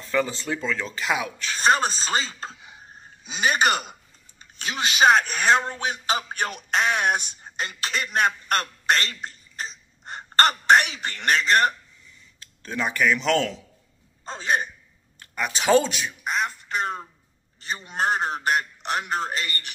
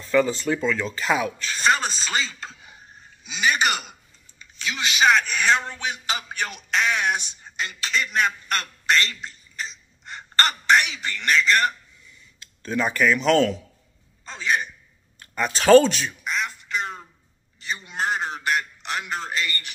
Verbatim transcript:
Fell asleep on your couch. Fell asleep? Nigga, you shot heroin up your ass and kidnapped a baby. A baby, nigga. Then I came home. Oh, yeah. I told you. After you murdered that underage